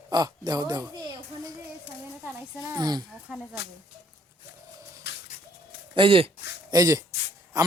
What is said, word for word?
আহ দেখো দেখো ওখানে যে সাইমেনে টানাইছে না ওখানে যাবে এই যে এই যে